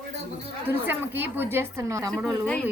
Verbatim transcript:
తులసమ్మకి పూజ చేస్తున్నాం తమ్ముడు.